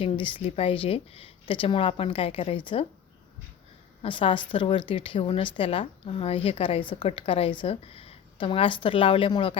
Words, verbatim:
Finishing दिसली पाहिजे, त्याच्यामुळं आपण काय करायचं, असं अस्तर वरती ठेवूनच त्याला हे करायचं, कट करायचं. तर मग अस्तर लावल्यामुळं